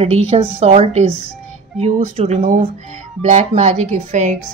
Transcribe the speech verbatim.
Additional salt is used to remove black magic effects